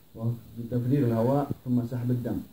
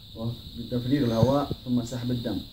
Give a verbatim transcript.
بتفريغ الهواء ثم سحب الدم.